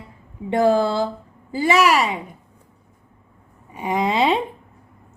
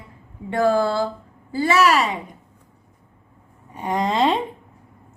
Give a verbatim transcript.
the lad. And